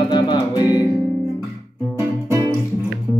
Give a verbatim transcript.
my way.